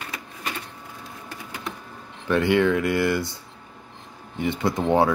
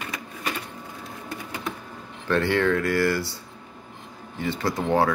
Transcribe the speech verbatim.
But here it is. You just put the water